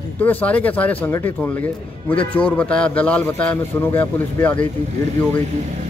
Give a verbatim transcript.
तो वे सारे के सारे संगठित होने लगे। मुझे चोर बताया, दलाल बताया, मैं सुनो गया, पुलिस भी आ गई थी, भीड़ भी हो गई थी।